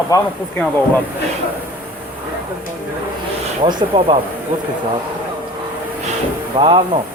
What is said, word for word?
Warme Fußgängerbauer. Možete pobaviti, pusti se. Varno.